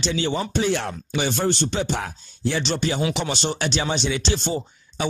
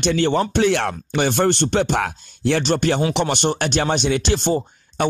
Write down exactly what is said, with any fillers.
Ten year one player, very super. Yeah, drop your home commercial at the Amazon Tifo.